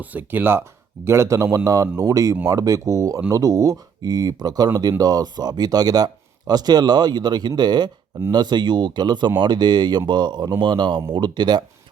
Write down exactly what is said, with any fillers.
ಸಿಕ್ಕಿಲ್ಲ. ಗೆಳೆತನವನ್ನು ನೋಡಿ ಮಾಡಬೇಕು ಅನ್ನೋದು ಈ ಪ್ರಕರಣದಿಂದ ಸಾಬೀತಾಗಿದೆ. ಅಷ್ಟೇ ಅಲ್ಲ, ಇದರ ಹಿಂದೆ ನಸೆಯು ಕೆಲಸ ಮಾಡಿದೆ ಎಂಬ ಅನುಮಾನ ಮೂಡುತ್ತಿದೆ.